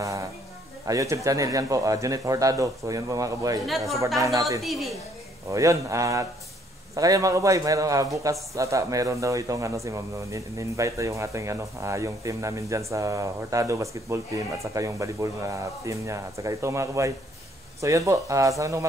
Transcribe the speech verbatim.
Uh, uh, YouTube channel yan po, uh, Junit Hurtado. So yun po mga kabuhay, uh, support na natin. T V. O yun, at uh, sa kaya mga kabuhay, mayroon uh, bukas ata mayroon daw itong ano si Ma'am, no, in-invite yung ating ano, uh, yung team namin diyan sa Hurtado basketball team at saka yung volleyball uh, team niya at saka ito mga kabuhay. So yun po, uh, sa